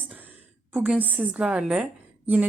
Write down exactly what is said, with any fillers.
Bugün sizlerle yine